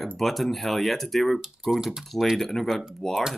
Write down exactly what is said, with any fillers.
a button. Hell yeah, today we're going to play the Underground Ward.